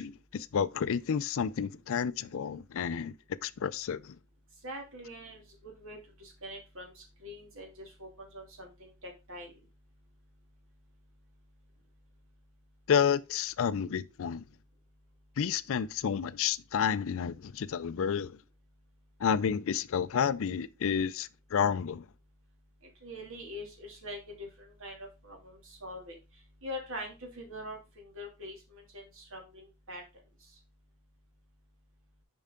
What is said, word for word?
It's about creating something tangible and expressive. Exactly, and it's a good way to disconnect from screens and just focus on something tactile. That's um great point. We spend so much time in our digital world. Having physical hobby is grounding. It really is. It's like a different kind of problem solving. You are trying to figure out finger placements and strumming patterns.